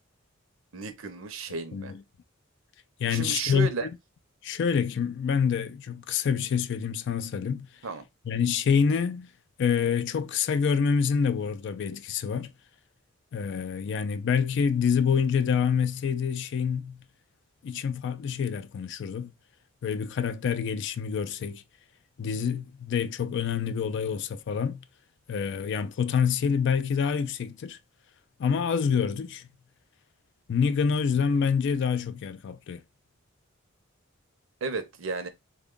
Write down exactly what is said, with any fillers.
Negan mı Shane mi? Yani Şimdi şöyle. Shane'e şöyle ki ben de çok kısa bir şey söyleyeyim sana Salim. Tamam. Yani Shane'i e, çok kısa görmemizin de bu arada bir etkisi var. E, Yani belki dizi boyunca devam etseydi Shane için farklı şeyler konuşurduk. Böyle bir karakter gelişimi görsek, dizide çok önemli bir olay olsa falan. e, Yani potansiyeli belki daha yüksektir. Ama az gördük. Negan o yüzden bence daha çok yer kaplıyor. Evet yani